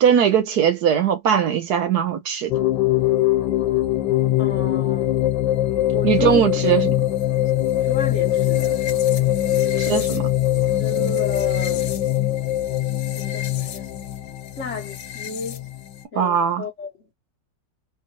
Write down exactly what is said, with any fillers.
蒸了一个茄子，然后拌了一下，还蛮好吃的。嗯，我你中午吃的什么？吃饭点吃的，吃的什么？吃的辣子鸡，然哇，后